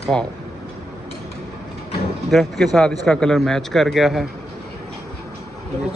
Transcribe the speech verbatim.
वाह, दरख्त के साथ इसका कलर मैच कर गया है।